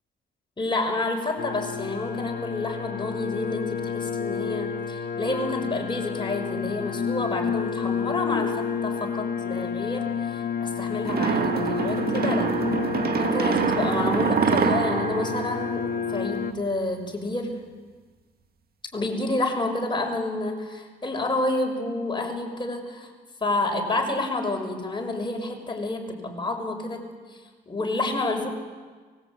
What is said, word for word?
لا مع الفتة بس، يعني ممكن اكل اللحمة الضاني دي اللي انتي بتحسي ان هي، اللي هي ممكن تبقى البيزك عادي، اللي هي مسلوقة وبعد كده متحمرة مع الفتة فقط لا غير، استحملها معاها. لكن غير كده لا. ممكن لازم تبقى معمولة بطريقة، يعني انا مثلا في عيد كبير بيجيلي لحمة وكده بقى من القرايب واهلي وكده، فاتبعت لي لحمة ضاني تمام، اللي هي الحتة اللي هي بتبقى بعظمة كده، واللحمة ملفوفة